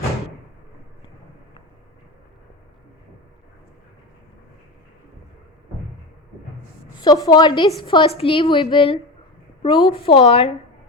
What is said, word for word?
So for this, firstly we will prove for